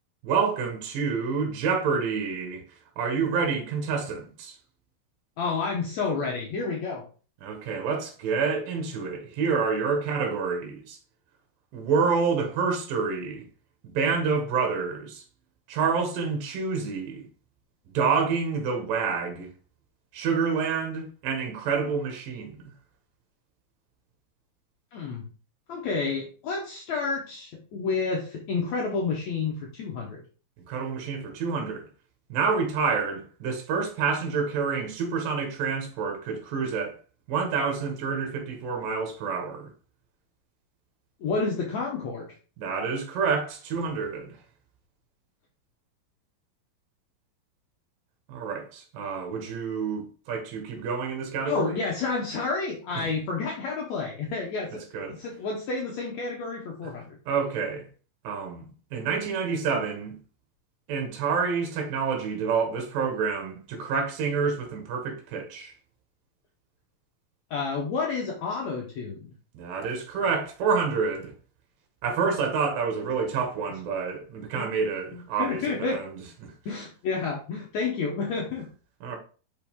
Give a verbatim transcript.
Welcome to Jeopardy! Are you ready, contestant? Oh, I'm so ready. Here we go. Okay, let's get into it. Here are your categories: World Herstory, Band of Brothers, Charleston Choosy, Dogging the Wag, Sugarland, and Incredible Machine. Hmm. Okay, let's start with Incredible Machine for two hundred. Incredible Machine for two hundred. Now retired, this first passenger-carrying supersonic transport could cruise at one thousand three hundred fifty-four miles per hour. What is the Concorde? That is correct, two hundred. All right. Uh, would you like to keep going in this category? Oh, yes, I'm sorry. I forgot how to play. Yes. That's good. Let's stay in the same category for four hundred. Okay. Um, in nineteen ninety-seven, Antares Technology developed this program to correct singers with imperfect pitch. Uh, what is Auto-Tune? That is correct, four hundred. At first, I thought that was a really tough one, but it kind of made it obvious at the end. Yeah, thank you. All right.